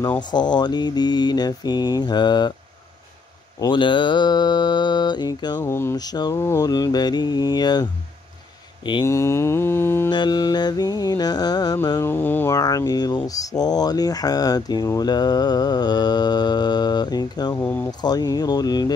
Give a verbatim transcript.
خالدين فيها أولئك هم شر البرية إن الذين آمنوا وعملوا الصالحات أولئك هم خير البرية